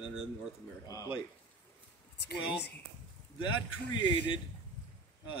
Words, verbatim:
under the North American wow. plate. It's crazy. Well, that created